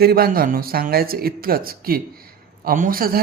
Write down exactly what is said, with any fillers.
तरी बांधवांनो सांगायचं इतकंच की अमावस्या झाली